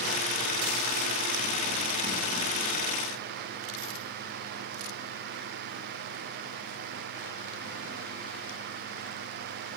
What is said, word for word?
(no speech)